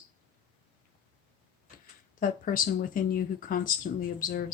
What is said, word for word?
That person within you who constantly observes